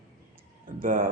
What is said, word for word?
the